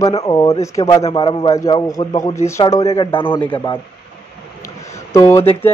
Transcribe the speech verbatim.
और इसके बाद हमारा मोबाइल जो है वो खुद ब खुद रीस्टार्ट हो जाएगा डन होने के बाद। तो देखते हैं